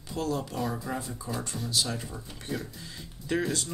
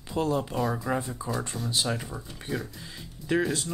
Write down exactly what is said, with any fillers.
pull up our graphic card from inside of our computer. There is no